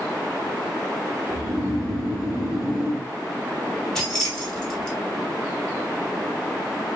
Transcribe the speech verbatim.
(no speech)